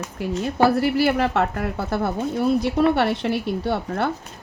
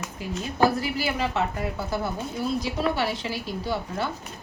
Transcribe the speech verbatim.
কে নিয়ে পজিটিভলি আপনার পার্টনারের কথা ভাবুন এবং যে কোনো কানেকশানেই কিন্তু আপনারা